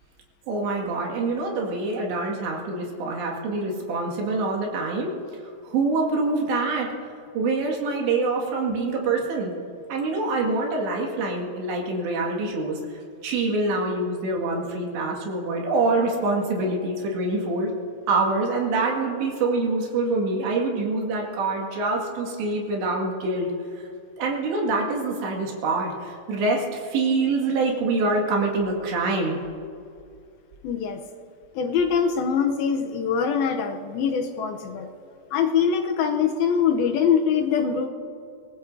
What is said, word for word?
Oh my God. And you know the way adults have to respond have to be responsible all the time. Who approved that? Where's my day off from being a person? And you know, I want a lifeline like in reality shows. She will now use their one free pass to avoid all responsibilities for twenty-four hours, and that would be so useful for me. I would use that card just to sleep without guilt. And you know, that is the saddest part. Rest feels like we are committing a crime. Yes. Every time someone says you are an adult, be responsible. I feel like a contestant who didn't read the group